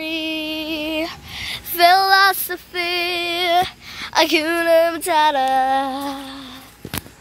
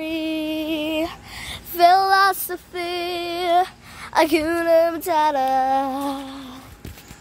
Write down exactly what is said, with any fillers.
Philosophy, Hakuna Matata.